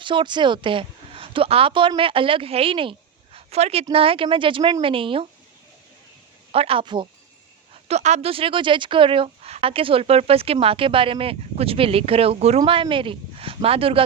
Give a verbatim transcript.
Episode से होते हैं, तो आप और मैं अलग है ही नहीं। फ़र्क इतना है कि मैं जजमेंट में नहीं हूँ और आप हो, तो आप दूसरे को जज कर रहे हो, आके सोल पर्पस के माँ के बारे में कुछ भी लिख रहे हो। गुरु माँ है मेरी, माँ दुर्गा